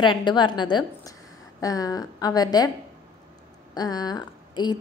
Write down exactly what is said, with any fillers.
front പറഞ്ഞത് അവരുടെ ഈ